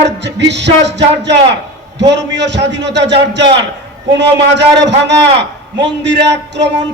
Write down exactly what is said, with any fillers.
বিশ্বাস যার যার, ধর্মীয় স্বাধীনতা যার যার, কোনো মাজার ভাঙা, মন্দিরে আক্রমণ